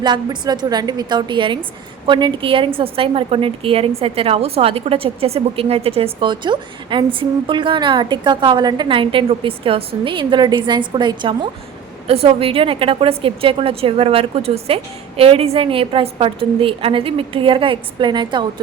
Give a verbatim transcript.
Black బీడ్స్లో చూడండి without ear rings, కొన్నింటికి ear rings వస్తాయి, మరి కొన్నింటికి ఇయర్ రింగ్స్ అయితే రావు. సో అది కూడా చెక్ చేసి బుకింగ్ అయితే చేసుకోవచ్చు. అండ్ సింపుల్గా టిక్కా కావాలంటే నైన్ టెన్ రూపీస్కే వస్తుంది. ఇందులో డిజైన్స్ కూడా ఇచ్చాము. సో వీడియోని ఎక్కడ కూడా స్కిప్ చేయకుండా చివరి వరకు చూస్తే ఏ డిజైన్ ఏ ప్రైస్ పడుతుంది అనేది మీకు క్లియర్గా ఎక్స్ప్లెయిన్ అయితే అవుతుంది.